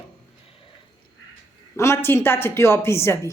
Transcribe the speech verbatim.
আমার চিন্তা আছে তুই অফিস যাবি।